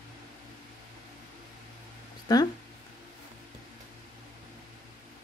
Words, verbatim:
Está?